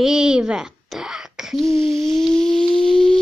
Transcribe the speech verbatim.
Tévedtek.